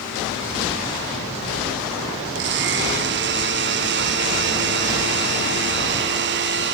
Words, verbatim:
(no speech)